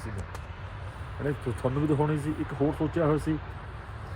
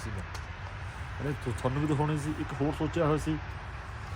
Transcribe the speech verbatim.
ਸੀਗਾ। ਤੁਹਾਨੂੰ ਵੀ ਦਿਖਾਉਣੀ ਸੀ। ਇੱਕ ਹੋਰ ਸੋਚਿਆ ਹੋਇਆ ਸੀ